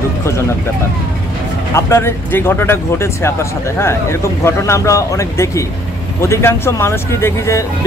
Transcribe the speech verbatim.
দুঃখজনক ব্যাপার। আপনার যে ঘটনাটা ঘটেছে আপনার সাথে, হ্যাঁ, এরকম ঘটনা আমরা অনেক দেখি। অধিকাংশ মানুষকেই দেখি যে